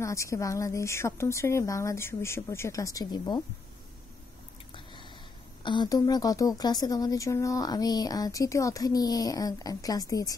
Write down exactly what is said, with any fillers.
আজকে বাংলাদেশ সপ্তম শ্রেণীর বাংলাদেশ ও বিশ্ব পরিচয় ক্লাসটি দিব। তোমরা গত ক্লাসে তোমাদের জন্য আমি তৃতীয় অধ্যায় নিয়ে ক্লাস দিয়েছি।